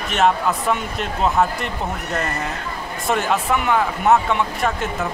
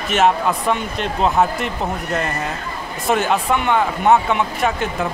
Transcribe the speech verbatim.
कि आप असम के गुवाहाटी पहुंच गए हैं, सॉरी असम माँ कामाख्या के दरबार